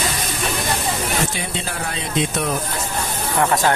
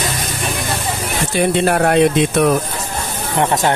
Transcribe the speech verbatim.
Ito yung dinarayo dito, mga kasama.